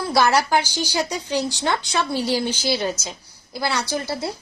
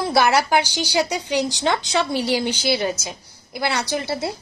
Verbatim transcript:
গাড়া পার্সির সাথে French not সব মিলিয়ে মিশিয়ে রয়েছে। এবার আঁচলটা দে।